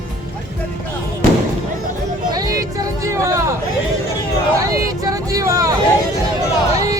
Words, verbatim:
Jai Chiranjeeva Jai Chiranjeeva